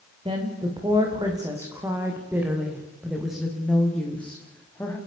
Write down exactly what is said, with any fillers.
Then the poor princess cried bitterly, but it was of no use. Her